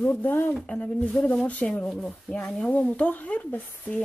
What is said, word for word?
النور ده انا بالنسبه لي دمار شامل والله، يعني هو مطهر بس